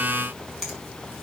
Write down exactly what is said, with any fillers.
(no speech)